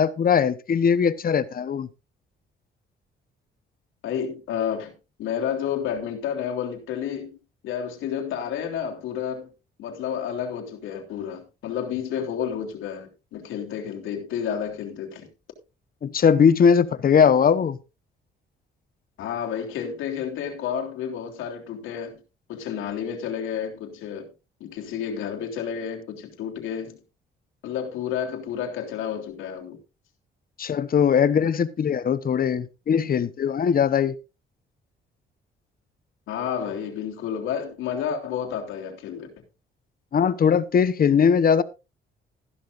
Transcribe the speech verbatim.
पूरा हेल्थ के लिए भी अच्छा रहता है वो। भाई अ, मेरा जो बैडमिंटन है वो लिटरली, यार उसके जो तारे हैं ना पूरा, मतलब अलग हो चुके हैं पूरा, मतलब बीच में होल हो चुका है। मैं खेलते खेलते इतने ज्यादा खेलते थे। अच्छा, बीच में से फट गया होगा वो। हाँ भाई, खेलते खेलते कॉर्क भी बहुत सारे टूटे हैं। कुछ नाली में चले गए, कुछ किसी के घर पे चले गए, कुछ टूट गए। मतलब पूरा का पूरा कचरा हो चुका है वो। अच्छा, तो एग्रेसिव प्लेयर हो थोड़े, तेज खेलते हो हैं ज्यादा ही। हाँ भाई बिल्कुल, बस मजा बहुत आता है यार खेलने में। हाँ, थोड़ा तेज खेलने में ज्यादा